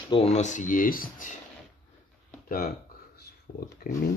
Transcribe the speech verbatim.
Что у нас есть? Так, с фотками.